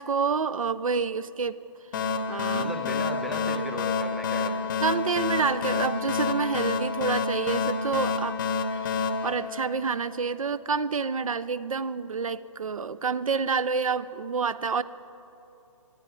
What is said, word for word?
को अ, वही उसके अ, मतलब बिना बिना तेल के रोल करने का करना कम तेल में डाल के, अब जैसे तुम्हें हेल्दी थोड़ा चाहिए ऐसे तो आप, और अच्छा भी खाना चाहिए तो कम तेल में डाल के एकदम, लाइक कम तेल डालो, या वो आता है और